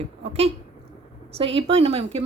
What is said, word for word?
Okay. So இப்போ நம்ம முக்கியமாக